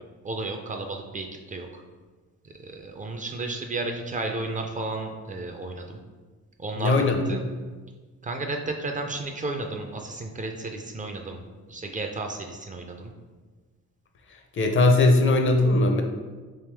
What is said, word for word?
O da yok. Kalabalık bir ekip de yok. Ee, onun dışında işte bir ara hikayeli oyunlar falan e, oynadım. Ne Onlar da bitti. oynadın? Kanka Red Dead Redemption iki oynadım. Assassin's Creed serisini oynadım. İşte G T A serisini oynadım. G T A serisini oynadın mı?